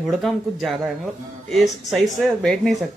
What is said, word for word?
थोड़ा काम कुछ ज्यादा है, मतलब ये सही से बैठ नहीं सकते।